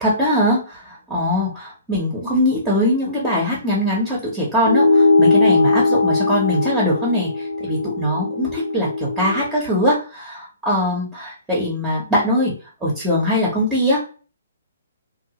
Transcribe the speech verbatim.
Thật á hả? Ồ, mình cũng không nghĩ tới những cái bài hát ngắn ngắn cho tụi trẻ con á. Mấy cái này mà áp dụng vào cho con mình chắc là được lắm nè, tại vì tụi nó cũng thích là, kiểu, ca hát các thứ á. Ờm, vậy mà bạn ơi, ở trường hay là công ty á?